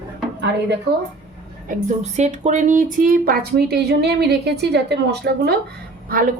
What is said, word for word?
আর এই দেখো একদম সেট করে নিয়েছি পাঁচ মিনিট, এই জন্যই আমি রেখেছি যাতে মশলাগুলো ভালো